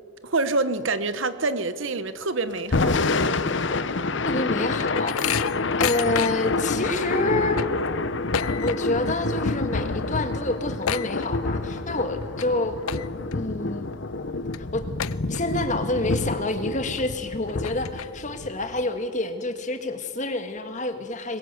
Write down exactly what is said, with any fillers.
或者说你感觉它在你的记忆里面特别美好？特别美好，呃，其实我觉得就是每一段都有不同的美好吧。但我就，嗯，我现在脑子里面想到一个事情，我觉得说起来还有一点，就其实挺私人，然后还有一些害